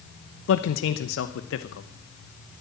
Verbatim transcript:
Blood contained himself with difficulty.